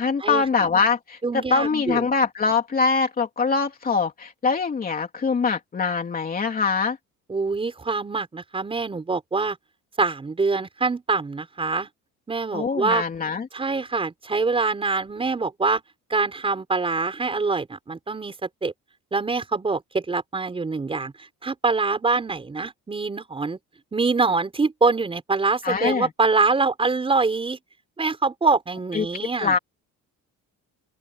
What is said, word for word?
ขั้นใช่คตอนแบ่ะ บว่ายุ่งยจะต้ากอยงมีทู่ ้งแบบรอบแรก แล้วก็รอบ สอง แล้วอย่างเงี้ย คือหมักนานไหมอะคะ? อุ๊ย ความหมักนะคะ แม่หนูบอกว่า สาม เดือนขั้นต่ำนะคะ แม่โอบ้ อกว่า นานนะ ใช่ค่ะ ใช้เวลานาน แม่บอกว่า "การทำปลาร้าให้อร่อยน่ะ มันต้องมีสเต็ป" แล้วแม่เขาบอกเคล็ดลับมาอยู่ หนึ่ง อย่าง ถ้าปลาร้าบ้านไหนนะมีหนอน มีหนอนที่ปนอยู่ในปลาร้า แสดงว่า า ปลาร้าเราอร่อย แม่เขาบอกอย่างงเป็นี้อะ นเคล็ดลับ